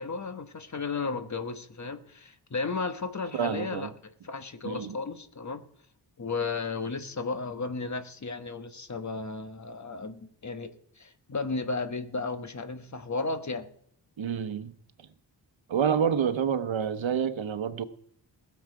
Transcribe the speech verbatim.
حلوها ما فيهاش حاجة اللي أنا ما اتجوزش، فاهم؟ لا، إما الفترة الحالية لا، فاهمك. ما ينفعش جواز مم. خالص، تمام. و... ولسه بقى ببني نفسي يعني، ولسه بقى يعني ببني بقى بيت بقى ومش عارف حوارات يعني. مم. وانا برضو يعتبر زيك، انا برضو